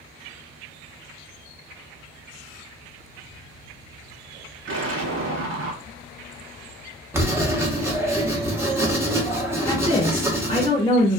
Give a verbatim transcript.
Have this. I don't know you.